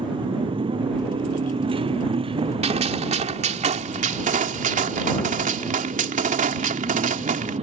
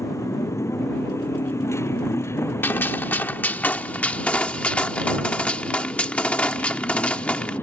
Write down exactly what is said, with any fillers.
(no speech)